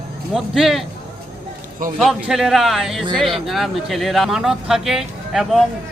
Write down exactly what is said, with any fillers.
মধ্যে সব ছেলেরা এসে গ্রামের ছেলেরা মানত থাকে এবং